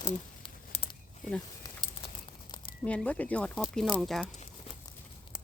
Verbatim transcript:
นี่นะเมียนเบิดเป็นยอดฮอบพี่น้องจ้ะ